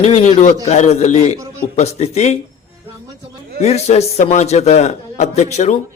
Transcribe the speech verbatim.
ಮನವಿ ನೀಡುವ ಕಾರ್ಯದಲ್ಲಿ ಉಪಸ್ಥಿತಿ ವೀರಶೈವ ಸಮಾಜದ ಅಧ್ಯಕ್ಷರು